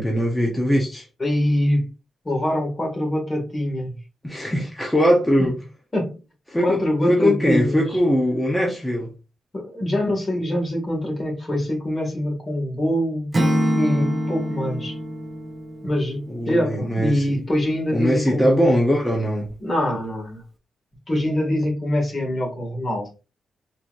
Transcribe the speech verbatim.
Eu não vi, tu viste? E levaram quatro batatinhas. Quatro. Foi com, Quatro foi com quem? Foi com batatinhas. o, o Nashville. Já não sei, já não sei contra quem é que foi. Sei que o Messi marcou um gol e pouco mais. Mas, é, Ui, o pá. E Messi. depois ainda O dizem que Messi tá o... bom agora ou não? Não, não. Depois ainda dizem que o Messi é melhor que o Ronaldo.